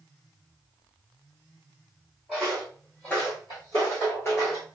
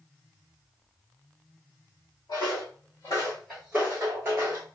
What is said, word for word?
(no speech)